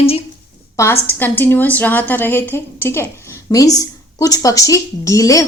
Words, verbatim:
जी past continuous रहा था, रहे थे, ठीक है, मीन्स कुछ पक्षी गीले